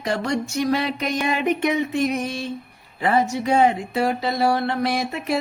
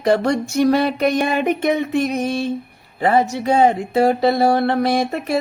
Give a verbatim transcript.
కబుజ్జి మేక యాడికెళ్తివి రాజుగారి తోటలోన మేతకె